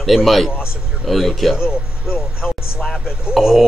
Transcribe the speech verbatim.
They might. I ain't gonna care. Oh.